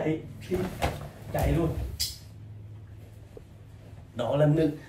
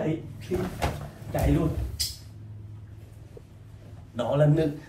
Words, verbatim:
Đấy, chạy luôn. Đó là nước